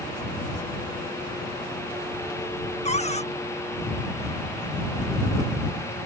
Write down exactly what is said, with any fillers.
(no speech)